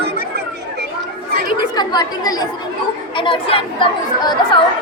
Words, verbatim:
So it is converting the listening to energy and the, uh, the sound